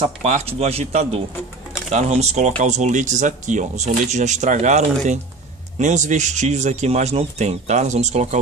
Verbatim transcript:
essa parte do agitador, tá? Nós vamos colocar os roletes aqui, ó. Os roletes já estragaram, não tem nem os vestígios aqui, mas não tem, tá? Nós vamos colocar